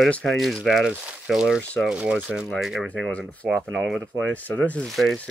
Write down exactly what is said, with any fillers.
I just kind of used that as filler so it wasn't like everything wasn't flopping all over the place. So this is basically